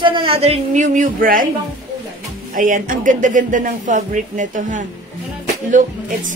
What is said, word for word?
So, another Miu Miu brand. Ayan, ang ganda-ganda ng fabric nito, ha. Look, it's